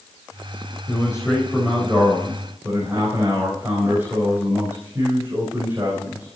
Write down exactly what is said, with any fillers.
We went straight for Mount Darwin, but in half an hour found ourselves amongst huge open chasms.